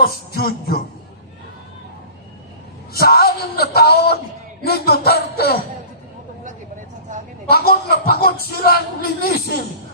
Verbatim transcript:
Junior Sa anim na taon ni Duterte, pagod na pagod silang linisin